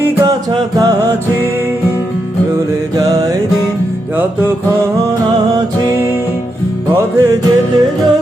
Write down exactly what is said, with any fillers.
কাছাকাছি চলে যায় দিন যতক্ষণ আছি পথে যেতে